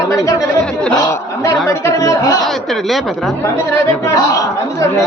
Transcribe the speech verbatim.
లేపేసరా